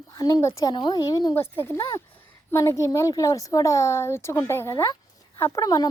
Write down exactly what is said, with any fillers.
morning వచ్చాను, evening వస్తే కన్నా మనకి మేల్ ఫ్లవర్స్ కూడా విచ్చుకుంటాయి కదా, అప్పుడు మనం